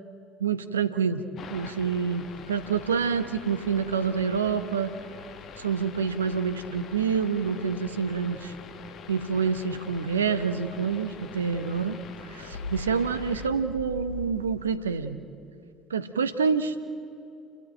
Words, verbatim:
muito tranquilo, assim, perto do Atlântico, no fim da cauda da Europa, somos um país mais ou menos tranquilo, não temos assim grandes influências como guerras e coisas, até agora. Isso é, uma, isso é um, bom, um bom critério. Depois tens